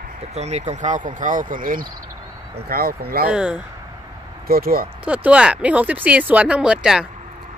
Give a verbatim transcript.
แต่ก็มีของเขาของเขาคนอื่นของเขาของเราทั่วทั่วทั่วทั่วมีหกสิบสี่สวนทั้งหมดจ้ะ